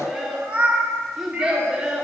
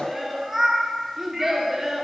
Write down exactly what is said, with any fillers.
You go, girl.